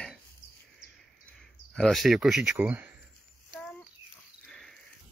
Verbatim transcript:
Hráš si do košíčku?